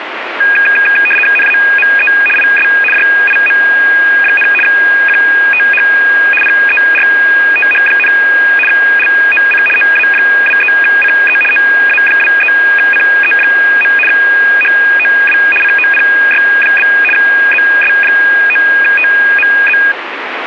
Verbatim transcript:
(no speech)